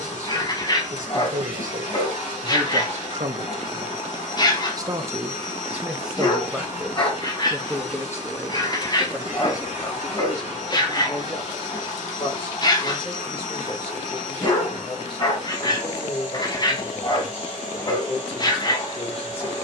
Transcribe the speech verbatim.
It's quite interesting. Hold that crumble. Starting, Smith started backwards. You have to look at the way. Hold up. But once it comes from both sides, it can be